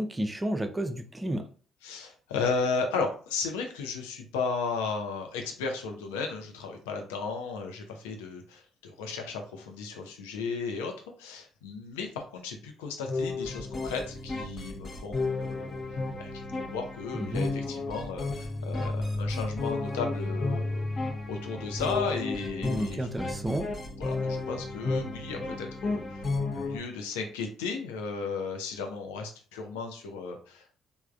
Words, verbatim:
Qui change à cause du climat. Heu, alors, c'est vrai que je suis pas expert sur le domaine, je travaille pas là-dedans, heu, j'ai pas fait de de recherche approfondie sur le sujet et autres. Mais par contre, j'ai pu constater des choses concrètes qui me font, heu, bah, qui me font voir qu'il y a Mmh. effectivement, heu heu, un changement notable, heu, autour de ça OK, et intéressant. voilà, je pense que oui, il y a peut-être, heu, lieu de s'inquiéter, heu, si jamais on reste purement sur, heu